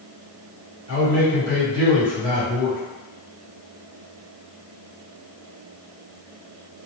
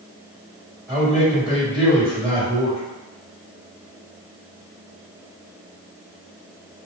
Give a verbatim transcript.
I would make him pay dearly for that hoard.